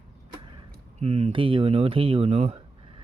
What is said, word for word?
อืมที่อยู่หนูที่อยู่หนู